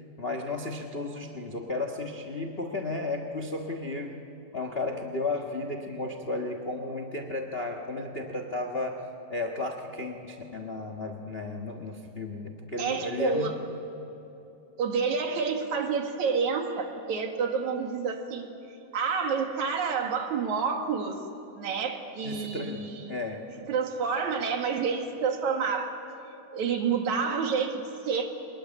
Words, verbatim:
mas não assisti todos os filmes. Eu quero assistir porque, né, é Christopher Reeve, é um cara que deu a vida, que mostrou ali como interpretar, como ele interpretava é, Clark Kent, né, na, na, né, no, no filme. Né? Porque ele, é, tipo, ele é... o dele é aquele que fazia diferença, porque todo mundo diz assim, ah, mas o cara bota um óculos, né, e se, tra... é. se transforma, né, mas ele se transformava. Ele mudava o jeito de ser